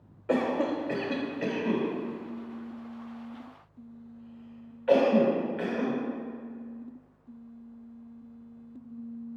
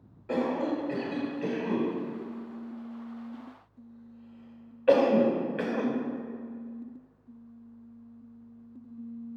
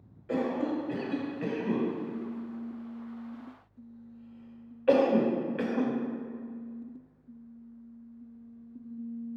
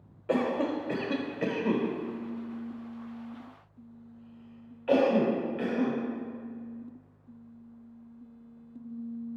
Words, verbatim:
(no speech)